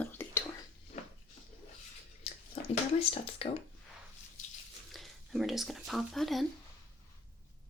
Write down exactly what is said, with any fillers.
little detour. So let me grab my stethoscope, and we're just going to pop that in.